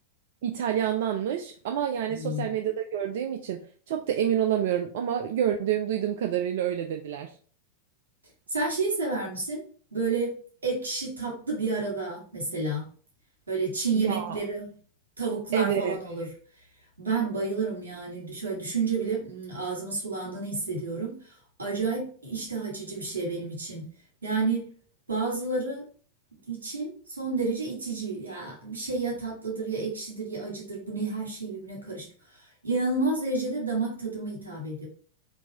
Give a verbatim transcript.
İtalyan'danmış ama yani sosyal Hımm. medyada gördüğüm için çok da emin olamıyorum ama gördüğüm, duyduğum kadarıyla öyle dediler. Sen şeyi sever misin? Böyle ekşi tatlı bir arada mesela. Böyle Çin Ya, yemekleri, tavuklar falan evet. olur. Ben bayılırım yani. Şöyle düşünce bile mm, ağzımın sulandığını hissediyorum. Acayip iştah açıcı bir şey benim için. Yani bazıları için son derece itici. Ya bir şey ya tatlıdır ya ekşidir ya acıdır. Bu ne, her şey birbirine karışık. İnanılmaz derecede damak tadıma hitap ediyor.